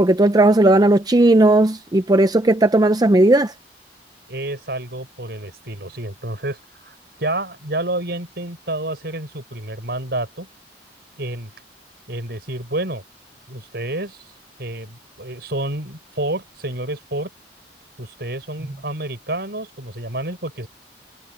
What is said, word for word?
porque todo el trabajo se lo dan a los chinos y por eso que está tomando esas medidas. Es algo por el estilo, sí. Entonces, ya, ya lo había intentado hacer en su primer mandato, en, en decir, bueno, ustedes eh, son Ford, señores Ford, ustedes son americanos, como se llaman, es porque